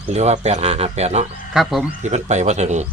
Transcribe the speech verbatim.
หรือว่าแปดห้าห้าแปดเนาะครับผมที่มันไปว่าถึง